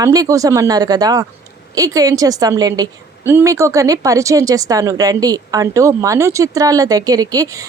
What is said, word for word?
family కోసం అన్నారు కదా, ఇక ఏం చేస్తాంలేండి, మీకు ఒకరిని పరిచయం చేస్తాను రండి అంటూ మను చిత్రాల దగ్గరికి